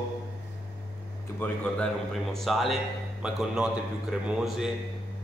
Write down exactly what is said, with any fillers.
che può ricordare un primo sale ma con note più cremose